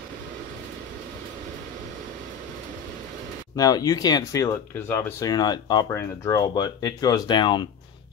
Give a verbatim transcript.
Now, you can't feel it because obviously you're not operating the drill, but it goes down